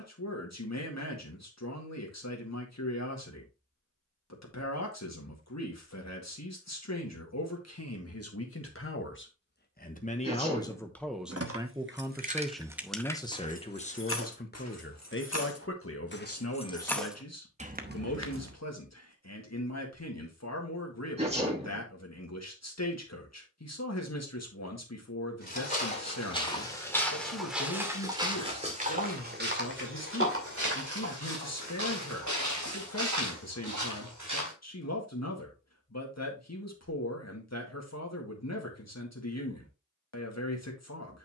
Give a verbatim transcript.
Such words, you may imagine, strongly excited my curiosity, but the paroxysm of grief that had seized the stranger overcame his weakened powers, and many hours of repose and tranquil conversation were necessary to restore his composure. They fly quickly over the snow in their sledges. The motion is pleasant, and, in my opinion, far more agreeable than that of an English stagecoach. He saw his mistress once before the destined ceremony, but she was bathed in tears, throwing herself at his feet, entreated him to spare her, confessing at the same time that she loved another, but that he was poor and that her father would never consent to the union. By a very thick fog.